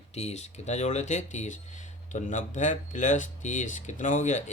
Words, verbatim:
तीस, कितना जोड़ रहे थे तीस, तो नब्बे प्लस तीस कितना हो गया